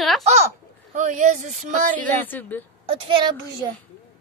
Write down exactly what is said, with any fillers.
Raz? O! O Jezus Maria! Otwiera buzię.